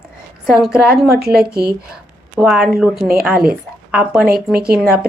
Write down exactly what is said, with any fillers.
संक्रांत म्हटलं की वाण लुटणे आलेच. आपण एकमेकींना